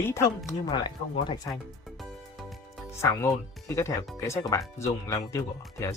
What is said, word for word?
lý thông nhưng mà lại không có thạch xanh. Xảo ngôn khi các thẻ kế sách của bạn dùng là mục tiêu của thẻ